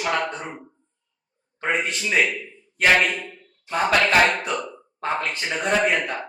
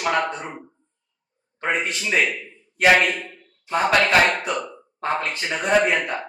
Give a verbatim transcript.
मनात धरून प्रणिती शिंदे यांनी महापालिका आयुक्त, महापालिकेचे नगर अभियंता